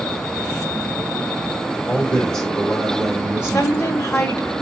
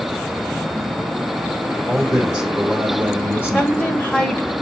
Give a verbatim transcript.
Oh goodness, the one I love. Something height